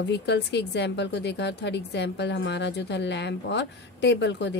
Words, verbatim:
Vehicles के example को देखा। थर्ड एग्जाम्पल हमारा जो था लैंप और टेबल को देखा।